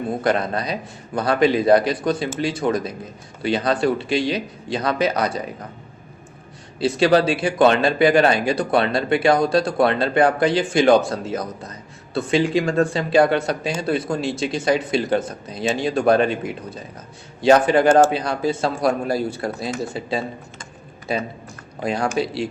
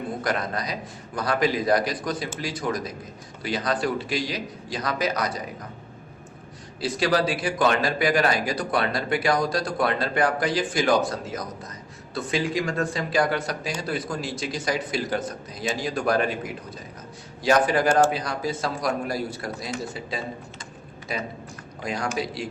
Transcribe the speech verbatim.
Move कराना है वहाँ पे ले जाके इसको सिंपली छोड़ देंगे तो यहाँ से उठ के ये यहाँ पे आ जाएगा। इसके बाद देखिए कॉर्नर पे अगर आएंगे तो कॉर्नर पे क्या होता है, तो कॉर्नर पे आपका ये फिल ऑप्शन दिया होता है, तो फिल की मदद से हम क्या कर सकते हैं, तो इसको नीचे की साइड फिल कर सकते हैं, यानी ये दोबारा रिपीट हो जाएगा। या फिर अगर आप यहाँ पे सम फार्मूला यूज करते हैं जैसे टेन टेन और यहाँ पे